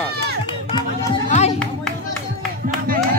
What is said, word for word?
Ay.